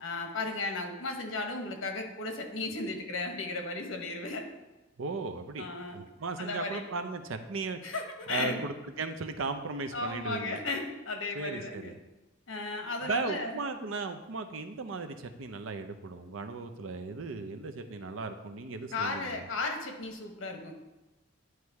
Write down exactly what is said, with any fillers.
ஆ பாருங்க நான் உப்புமா செஞ்சாலும் உங்களுக்காக கூட சட்னியும் செஞ்சுட்டு இருக்கிறேன் அப்படிங்கிற மாரி சொல்லிருவேன். ஓ! அப்படி. ஆ உப்புமா அந்த செஞ்சா கூட மாரி. பாருங்க சட்னிய அ குடுத்துருக்கேன்னு சொல்லி காம்ப்ரமைஸ் ஆமாங்க. பண்ணிடுவீங்க. அதே சரி, மாரி தாங்க. சரி. அ இப்ப அதனால உப்புமாக்குன்னா, உப்புமாக்கு எந்த மாதிரி சட்னி நல்லா எடுபடும்? உங்க அனுபவத்துல எது எந்த சட்னி நல்லாருக்கும்? நீங்க எது கார செய்வீங்க? கார சட்னி சூப்பரா இருக்கும்.